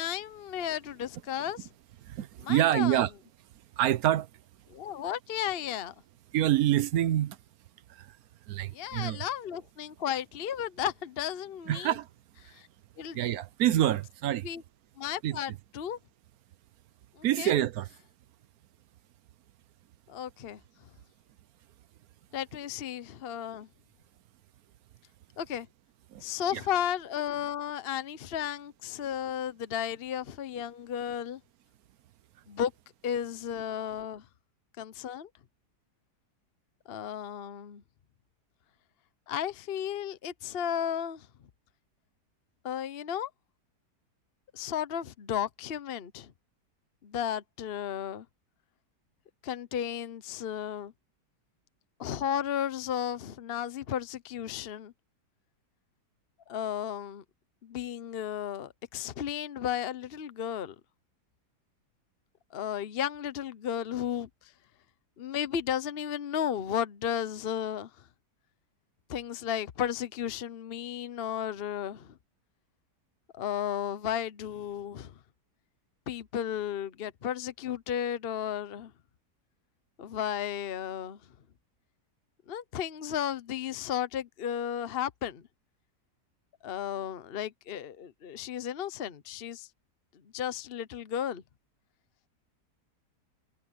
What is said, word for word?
I'm here to discuss my Yeah, yeah. turn. I thought Yeah, what? Yeah, yeah. you were listening, like, Yeah, you I know. love listening quietly, but that doesn't mean you'll Yeah, yeah. Please go on. Sorry. speak my Please, part please. too. Please Okay, share your thoughts. okay. Let me see. Uh, okay. So Yeah. far, uh, Annie Frank's uh, The Diary of a Young Girl book is uh, concerned. Um, I feel it's a, a you know sort of document that uh, contains uh, horrors of Nazi persecution um, being uh, explained by a little girl, a young little girl who maybe doesn't even know what does uh, things like persecution mean, or uh, uh, why do people get persecuted, or why uh, no, things of these sort of, uh, happen. Uh, like uh, she's innocent. She's just a little girl.